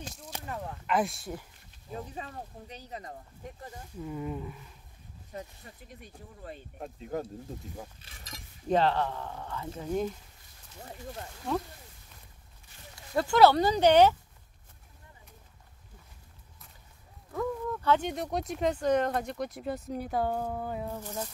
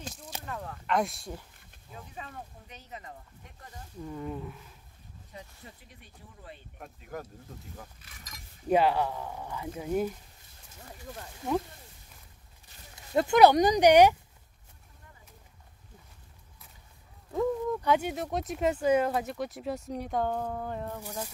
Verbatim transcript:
이쪽으로 나와. 아씨. 여기서 공댕이가 나와. 됐거든. 음. 저 저쪽에서 이쪽으로 와야 돼. 아, 뒤가 늘도 뒤가. 야, 완전히. 어, 이거 봐. 어? 왜 풀 없는데? 우, 가지도 꽃이 폈어요. 가지 꽃이 폈습니다. 야, 뭐라.